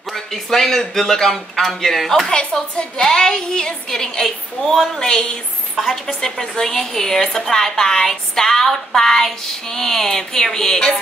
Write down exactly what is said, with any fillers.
Bro, explain the, the look I'm I'm getting. Okay, so today he is getting a full lace, one hundred percent Brazilian hair, supplied by, styled by Shin, period. It's